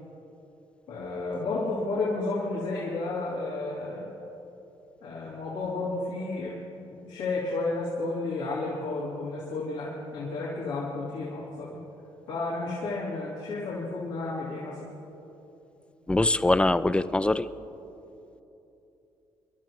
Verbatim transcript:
آه، برضه حوار النظام الغذائي ده آه، آه، موضوع برضه فيه شائك شوية. ناس تقول لي علي الكارب، وناس تقول لي لا انت ركز على البروتين اكتر. فانا مش فاهم انت شايف المفروض ان انا اعمل ايه مثلا؟ بص، هو انا وجهة نظري